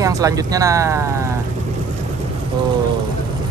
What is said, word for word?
Yang selanjutnya, nah tuh